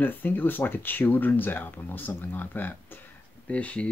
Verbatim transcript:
I think it was like a children's album or something like that. There she is.